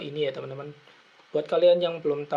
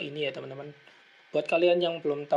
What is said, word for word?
ini ya teman-teman. Buat kalian yang belum tahu